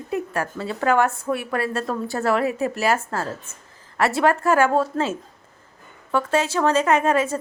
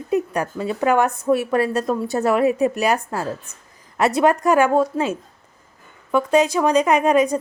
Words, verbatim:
टिकतात, म्हणजे प्रवास होईपर्यंत तुमच्याजवळ हे थेपले असणारच, अजिबात खराब होत नाहीत. फक्त याच्यामध्ये काय करायचं